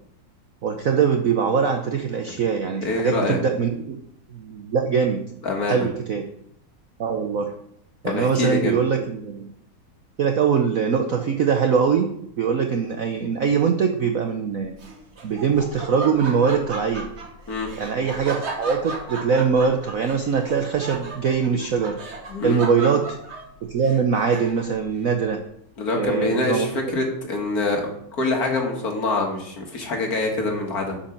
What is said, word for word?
هو الكتاب ده بيبقى عبارة عن تاريخ الأشياء، يعني ايه الحاجات رأيك؟ بتبدأ من. لا جامد. حلو بأمانة. الكتاب. اه والله. طب يعني هو احكي مثلا لي كده. بيقول لك إن- كده لك أول نقطة فيه كده حلوة قوي، بيقول لك إن أي إن أي منتج بيبقى من بيتم استخراجه من موارد طبيعية. مم. يعني أي حاجة في حياتك بتلاقي الموارد طبيعية، يعني مثلا هتلاقي الخشب جاي من الشجر، الموبايلات بتلاقي من معادن مثلا نادرة. اللي هو كان آه، بتبقى بيناقش محطوطة. فكرة إن كل حاجة مصنعة، مش مفيش حاجة جاية كده من العدم.